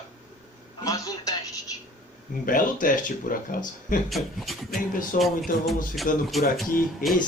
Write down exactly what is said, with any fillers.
mas um teste. Um belo teste, por acaso. Bem, pessoal, então vamos ficando por aqui. Esse